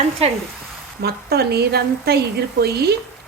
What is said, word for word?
దంచండి, మొత్తం నీరంతా ఎగిరిపోయి